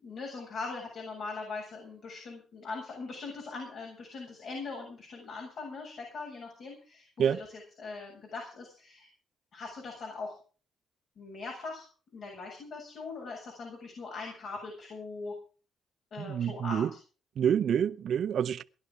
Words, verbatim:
Ne, so 'n Kabel hat ja normalerweise 'n bestimmten Anfa 'n bestimmtes an äh, 'n bestimmtes Ende und 'n bestimmten Anfang, ne, Stecker, je nachdem, wofür Ja. das jetzt, äh, gedacht ist. Hast du das dann auch mehrfach in der gleichen Version oder ist das dann wirklich nur ein Kabel pro äh, N pro nö. Art? Nö, nö, nö. Also, ich